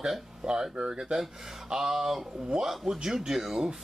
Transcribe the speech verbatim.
Okay, all right, very good then. Uh, what would you do